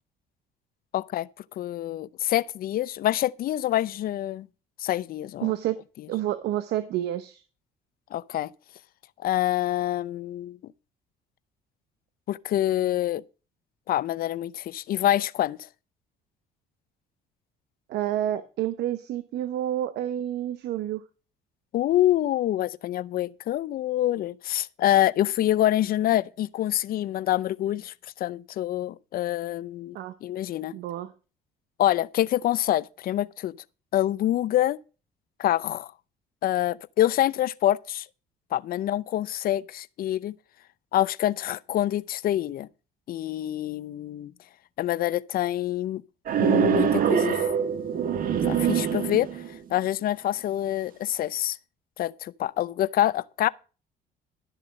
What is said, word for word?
Ok, porque sete dias. Vais sete dias ou vais eh, seis dias ou Vou sete, oito dias? vou, vou sete dias. Ok. Ahm, porque, pá, Madeira é muito fixe. E vais quando? Ah, em princípio vou em julho. Uh, vais apanhar bué calor. Ah, eu fui agora em janeiro e consegui mandar mergulhos, portanto, ahm, Ah, imagina. boa. Olha, o que é que te aconselho? Primeiro que tudo, aluga carro. Ah, eles têm transportes, pá, mas não consegues ir aos cantos recônditos da ilha. E hum, a Madeira tem muita coisa f- pá, fixe para ver, às vezes não é de fácil eh, acesso. Portanto, pá, aluga ca- carro.